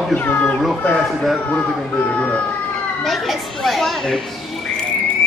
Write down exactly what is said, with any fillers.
It's going to go real fast at that. What are they going to do? They're going to make it split. It's